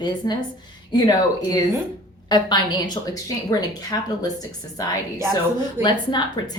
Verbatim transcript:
business, you know, is mm-hmm. a financial exchange. We're in a capitalistic society. Yeah, so absolutely. Let's not pretend